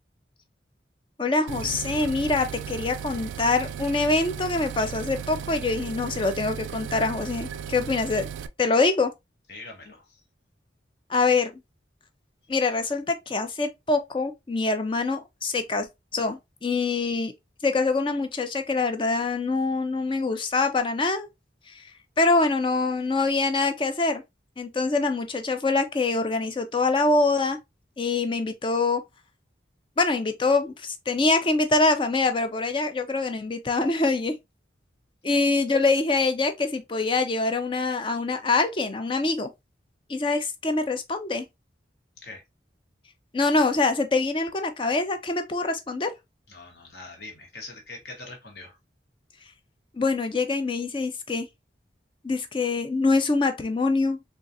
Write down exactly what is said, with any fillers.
Hola José, mira, te quería contar un evento que me pasó hace poco y yo dije, no, se lo tengo que contar a José. ¿Qué opinas? ¿Te te lo digo? Dígamelo. A ver, mira, resulta que hace poco mi hermano se casó y se casó con una muchacha que la verdad no, no me gustaba para nada, pero bueno, no, no había nada que hacer. Entonces la muchacha fue la que organizó toda la boda y me invitó. Bueno, invitó, pues, tenía que invitar a la familia, pero por ella yo creo que no invitaba a nadie. Y yo le dije a ella que si podía llevar a una, a una, a alguien, a un amigo. ¿Y sabes qué me responde? ¿Qué? No, no, o sea, ¿se te viene algo en la cabeza? ¿Qué me pudo responder? No, no, nada, dime. ¿Qué, se- qué- qué te respondió? Bueno, llega y me dice, es que, que no es su matrimonio,